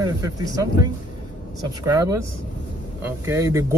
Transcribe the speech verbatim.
fifty something subscribers. Okay, the goal